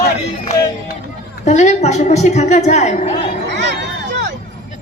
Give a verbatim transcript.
তাহলে পাশাপাশি থাকা যায়।